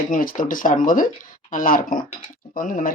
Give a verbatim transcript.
சட்னி வச்சு தொட்டு சாப்பிடும்போது நல்லாயிருக்கும். இப்போ வந்து இந்த மாதிரி